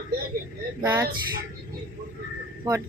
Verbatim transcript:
গাছ